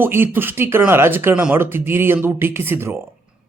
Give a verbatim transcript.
ಈ ತುಷ್ಟೀಕರಣ ರಾಜಕಾರಣ ಮಾಡುತ್ತಿದ್ದೀರಿ ಎಂದು ಟೀಕಿಸಿದರು.